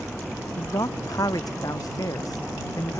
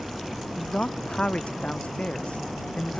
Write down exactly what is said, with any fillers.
The dog hurried downstairs, and Mrs.